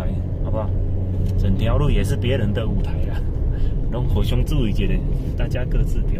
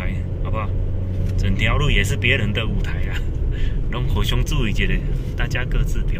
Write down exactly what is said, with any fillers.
好不好？整条路也是别人的舞台啊，拢互相注意一下，大家各自表